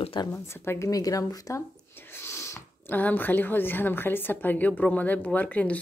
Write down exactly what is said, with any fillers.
ترمان سپاگی میگیرم گفتم هم خیلی حاضی هم خیلی سپاگی و بروماده باور کنید